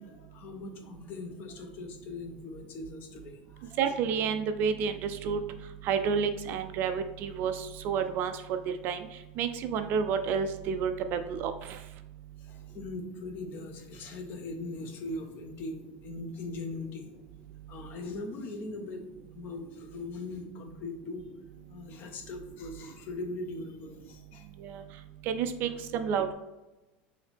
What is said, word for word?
How much of the infrastructure still influences us today? Exactly, and the way they understood hydraulics and gravity was so advanced for their time makes you wonder what else they were capable of. Hmm, it really does. It's like a hidden history of inte- in- ingenuity. Uh, I remember reading a bit about Roman concrete too. Uh, that stuff was incredibly durable. Yeah, can you speak some loud?